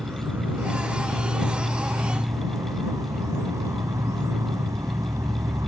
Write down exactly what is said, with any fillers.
(no speech)